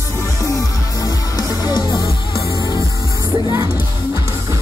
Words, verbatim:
(no speech)